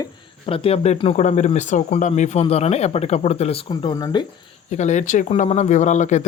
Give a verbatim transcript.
ప్రతి అప్డేట్ను కూడా మీరు మిస్ అవ్వకుండా మీ ఫోన్ ద్వారానే ఎప్పటికప్పుడు తెలుసుకుంటూ ఉండండి. ఇక లేట్ చేయకుండా మనం వివరాల్లోకి అయితే